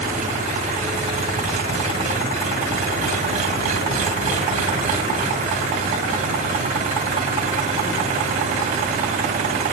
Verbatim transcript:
(no speech)